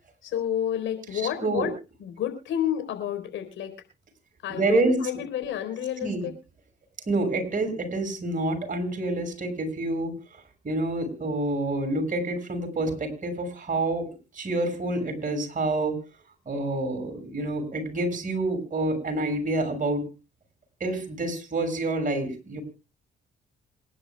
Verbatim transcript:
So, like, what what So good thing about it? Like, I there don't you is, find it very unrealistic? see, no, it is it is not unrealistic if you you know uh, look at it from the perspective of how cheerful it is, how uh, you know it gives you uh, an idea about if this was your life, you